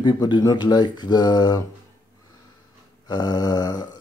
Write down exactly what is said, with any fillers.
People did not like the uh,